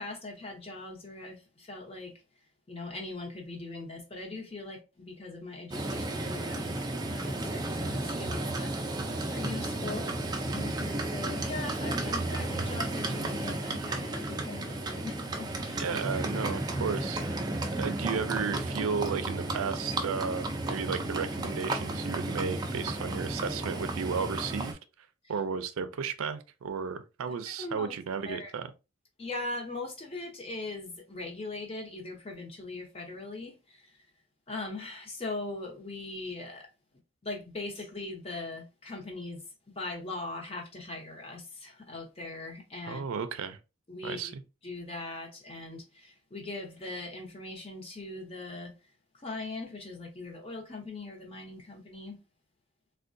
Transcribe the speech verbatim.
past I've had jobs where I've felt like, you know, anyone could be doing this, but I do feel like because of my education, yeah, no, of course. Uh, do you ever feel like in the past, uh, maybe like the recommendations you would make based on your assessment would be well received, or was there pushback, or how was how would you navigate that? Yeah, most of it is regulated either provincially or federally. Um, so we, like basically the companies by law have to hire us out there, and oh, okay. we I see. do that, and we give the information to the client, which is like either the oil company or the mining company.